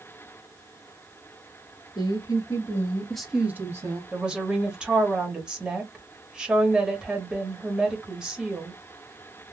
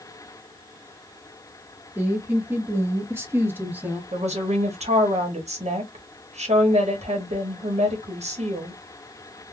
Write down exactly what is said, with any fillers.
The Pinky Blue excused himself. There was a ring of tar round its neck, showing that it had been hermetically sealed.